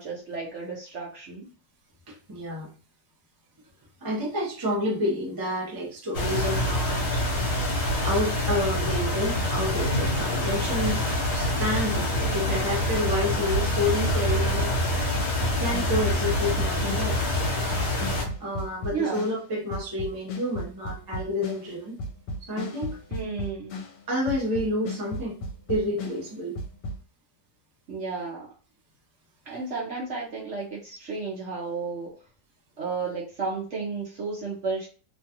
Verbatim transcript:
just like a distraction. Yeah. I think I strongly believe that like stories are not out uh, dated, outdated. Our attention spans are like if adapted wisely, storytelling can coexist with nothing else. Uh, but the Yeah. soul of it must remain human, not algorithm driven. So I think Hmm. otherwise we lose something irreplaceable. Yeah. And sometimes I think like it's strange how uh, like something so simple